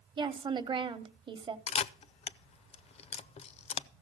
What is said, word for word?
Yes, on the ground, he said.